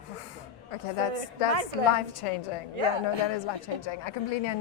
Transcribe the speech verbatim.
Okay, that's, that's life-changing. Yeah. yeah, no, that is life-changing. I completely understand.